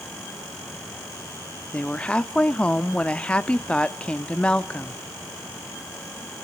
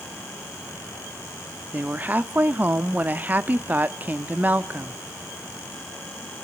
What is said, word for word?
They were halfway home when a happy thought came to Malcolm.